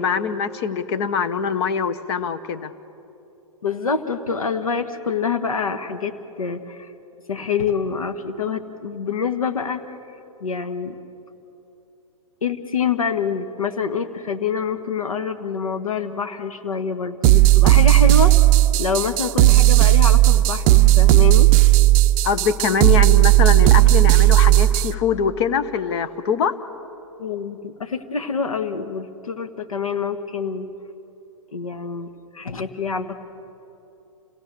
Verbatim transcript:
عامل ماتشنج كده مع لون المية والسما وكده. بالظبط، بتبقى الفايبس كلها بقى حاجات ساحلي ومعرفش ايه. طب هت- بالنسبة بقى يعني ايه التيم بقى اللي مثلا ايه تخلينا ممكن نقرب لموضوع البحر شوية برضه، بتبقى حاجة حلوة لو مثلا كل حاجة بقى ليها علاقة بالبحر، فاهماني؟ قصدك كمان يعني مثلا الأكل نعمله حاجات سي فود وكده في الخطوبة؟ يعني بتبقى فكرة حلوة قوي، والتورتة كمان ممكن يعني حاجات ليها علاقة